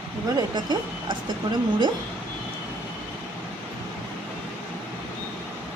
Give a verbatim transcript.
এবার এটাকে আস্তে করে মুড়ে